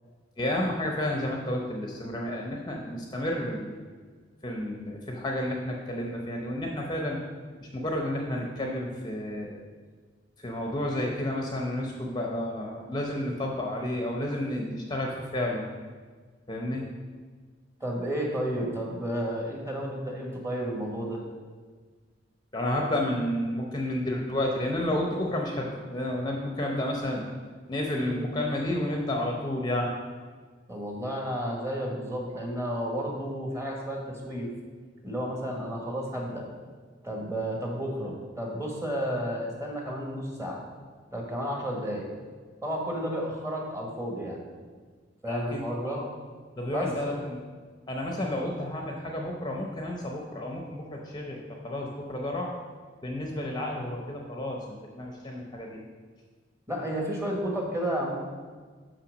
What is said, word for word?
هي أهم حاجة فعلًا زي ما أنت قُلت الاستمرارية، إن إحنا نستمر في ال في الحاجة اللي إحنا اتكلّمنا فيها دي، وإن إحنا فعلًا مش مجرّد إن إحنا نتكلّم في في موضوع زي كده مثلًا ونسكت بقى، لازم نطبّق عليه أو لازم ن نشتغل فيه فعلًا، فاهمني؟ طب إيه طيب، طب آه، أنت ناوي تبدأ إمتى طيب الموضوع ده؟ يعني أنا هابدأ من ممكن من دلوقتي، لإن أنا لو قُلت بُكرة مش هابدأ، أنا ممكن أبدأ مثلًا نقفل المكالمة دي ونبدأ على طول يعني. طب والله انا زيك بالظبط، لان برضه في حاجه اسمها التسويف، اللي هو مثلا انا خلاص هبدا. طب طب بكره، طب بص آه، استنى كمان نص ساعه، طب كمان عشر دقايق. طبعا كل ده بيأخرك على الفاضي يعني. فاهم أكيد الحوار ده؟ طبعًا. ده بيقعد بس بقى لك أنا مثلًا لو قُلت هاعمل حاجة بُكرة، ممكن أنسى بُكرة أو ممكن بُكرة أتشغل، فخلاص بُكرة ده راح، بالنسبة للعقل هو كده خلاص أنت كده مش هتعمل الحاجة دي. لا، هي في شويه خطط كده يا عم.